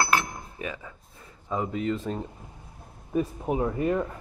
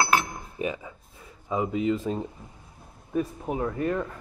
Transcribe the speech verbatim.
Yeah, I'll be using this puller here.